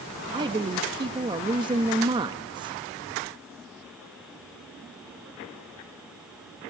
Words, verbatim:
I believe people are losing their minds.